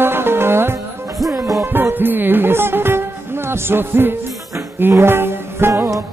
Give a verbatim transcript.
Θεέ μου από να σωθεί η